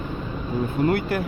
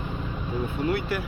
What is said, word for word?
телефонуйте.